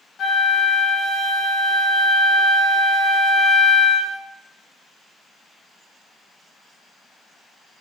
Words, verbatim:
(no speech)